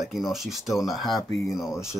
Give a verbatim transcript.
like, you know, she's still not happy, you know, it's just